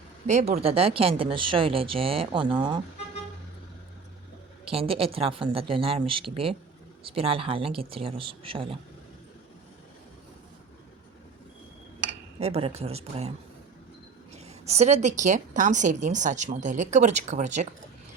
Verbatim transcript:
Ve burada da kendimiz şöylece onu kendi etrafında dönermiş gibi spiral haline getiriyoruz. Şöyle. Ve bırakıyoruz buraya. Sıradaki tam sevdiğim saç modeli. Kıvırcık kıvırcık.